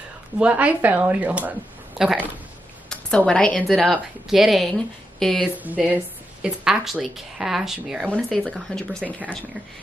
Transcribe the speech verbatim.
What I found here, hold on. Okay, so what I ended up getting is this. It's actually cashmere. I want to say it's like one hundred percent cashmere.